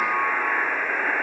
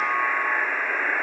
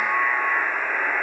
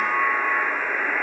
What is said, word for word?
(no speech)